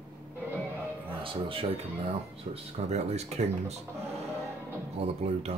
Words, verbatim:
Right, so they'll shake them now. So it's going to be at least kings or the blue dice.